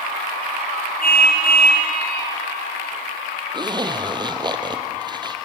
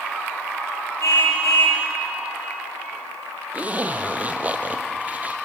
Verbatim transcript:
(no speech)